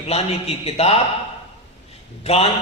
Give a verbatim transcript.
फलानी की किताब गान